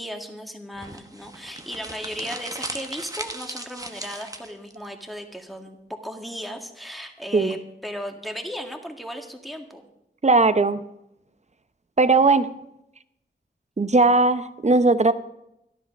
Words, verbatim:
días, una semana, ¿no? Y la mayoría de esas que he visto no son remuneradas por el mismo hecho de que son pocos días, Sí, eh, pero deberían, ¿no? Porque igual es tu tiempo. claro. Pero bueno, ya nosotros